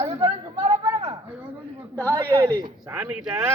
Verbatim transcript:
சாமி கிட்ட